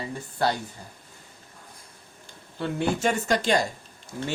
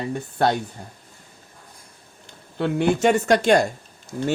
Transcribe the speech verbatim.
And size है। तो nature इसका क्या है,